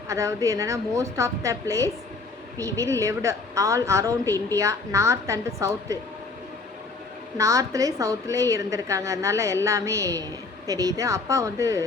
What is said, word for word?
அதாவது என்னென்னா most of the place we will lived all around India, north and south. நார்த்லேயும் சவுத்துலேயும் இருந்திருக்காங்க, அதனால எல்லாமே தெரியுது. அப்பா வந்து